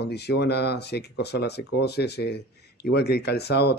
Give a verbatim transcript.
condiciona, si hay que coser las hace cose, se, igual que el calzado